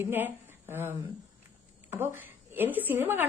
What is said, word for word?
പിന്നെ അപ്പൊ എനിക്ക് സിനിമ